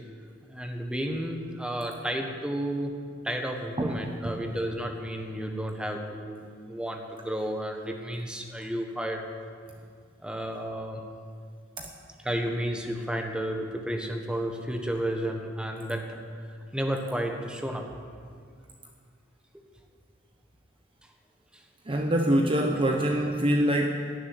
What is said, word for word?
And being uh, tied to tied of improvement, uh, it does not mean you don't have to want to grow, and it means uh, you find uh, uh, you means you find the preparation for future version and that never quite shown up. And the future version feel like